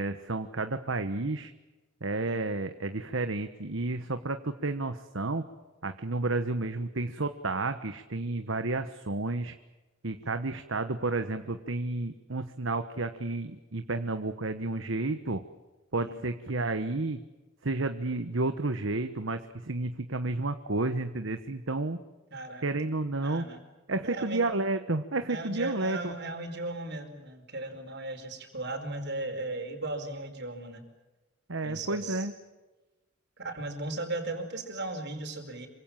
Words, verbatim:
É, são cada país é, é diferente. E só para tu ter noção, aqui no Brasil mesmo tem sotaques, tem variações. E cada estado, por exemplo, tem um sinal que aqui em Pernambuco é de um jeito, pode ser que aí seja de, de outro jeito, mas que significa a mesma coisa, entendeu? Então, Caraca. querendo ou não, é feito realmente, dialeto, é feito é um dialeto. Idioma, é um idioma mesmo, né? Querendo ou não, é gesticulado, mas é, é igualzinho o idioma, né? É, pois é. Cara, mas bom saber, até vou pesquisar uns vídeos sobre